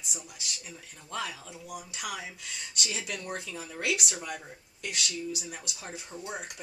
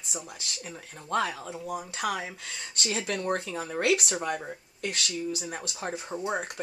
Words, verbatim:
so much in, in a while, in a long time. She had been working on the rape survivor issues, and that was part of her work, but